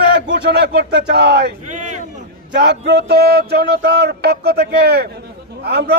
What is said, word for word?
ঘোষণা করতে চাই, জাগ্রত জনতার পক্ষ থেকে আমরা